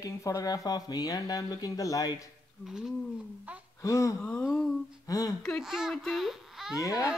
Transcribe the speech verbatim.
taking photograph of me and I'm looking the light. Ooh. Oh. Kutu mutu. Yeah.